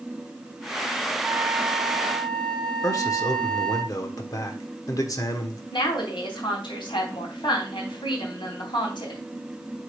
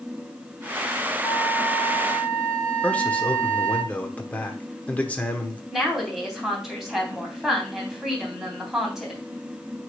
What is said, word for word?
Ursus opened the window at the back and examined. Nowadays, haunters have more fun and freedom than the haunted.